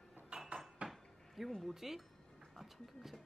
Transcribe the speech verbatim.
이건 뭐지? 아, 청경채.